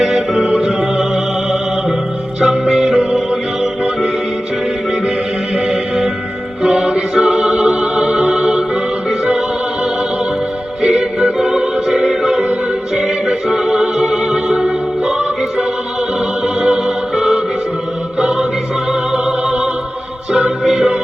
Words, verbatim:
장미로 영원히 즐기네. 거기서 거기서 기쁘고 즐거운 집에서 거기서 거기서 거기서 장미로